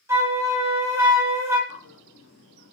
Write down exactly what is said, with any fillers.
(no speech)